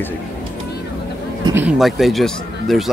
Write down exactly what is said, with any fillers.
Like they just, there's